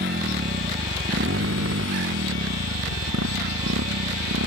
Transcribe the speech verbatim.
(no speech)